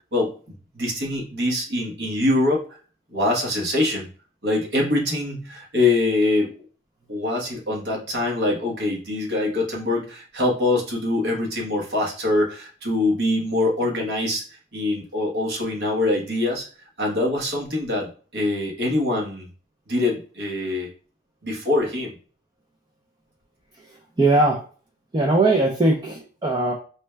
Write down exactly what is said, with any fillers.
Well, this thing, this in, in Europe was a sensation. Like everything uh, was it on that time. Like, okay, this guy Gothenburg help us to do everything more faster, to be more organized in al- also in our ideas, and that was something that uh, anyone did it uh, before him. Yeah, yeah. In a way, I think. Uh,